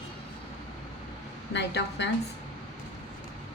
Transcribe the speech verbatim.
Knight of Wands,